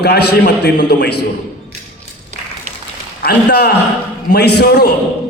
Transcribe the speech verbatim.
ಕಾಶಿ ಮತ್ತು ಇನ್ನೊಂದು ಮೈಸೂರು ಅಂತ. ಮೈಸೂರು